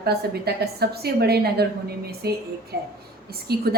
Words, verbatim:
सभ्यता का सबसे बड़े नगर होने में से एक है। इसकी खुदाई